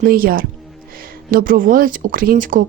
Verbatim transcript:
Яр. Доброволець Українського